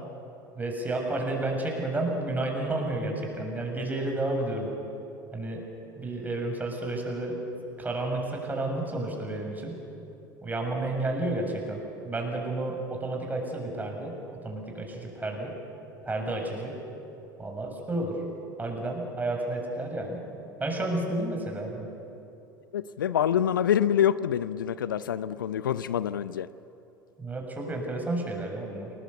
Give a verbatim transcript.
Ve siyah perdeyi ben çekmeden gün aydınlanmıyor gerçekten. Yani geceyle devam ediyorum. Hani bir evrimsel süreçte de karanlıksa karanlık sonuçta benim için. Uyanmamı engelliyor gerçekten. Ben de bunu otomatik açsa biterdi. Otomatik açıcı perde. Perde açıcı. Vallahi süper olur. Harbiden hayatını etkiler yani. Ben şu an istedim mesela. Evet ve varlığından haberim bile yoktu benim düne kadar seninle bu konuyu konuşmadan önce. Evet çok enteresan şeyler ya bunlar.